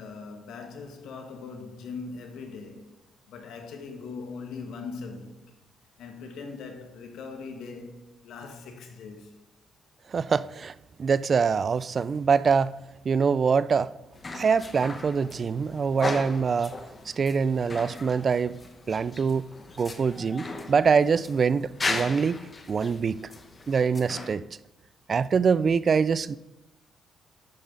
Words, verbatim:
Uh, batches talk about gym every day, but actually go only once a week and pretend that recovery day lasts six days. That's uh, awesome. But uh, you know what? Uh, I have planned for the gym. Uh, while I'm uh, stayed in uh, last month, I planned to go for gym, but I just went only one week the in a stretch. After the week, I just